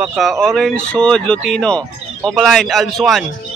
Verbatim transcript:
Pagka orange hood lutino, opaline, alps one.